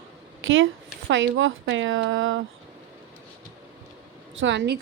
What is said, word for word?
okay, five of so అన్నీ